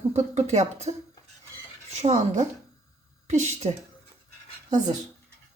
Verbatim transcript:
Pıt pıt yaptı. Şu anda pişti. Hazır.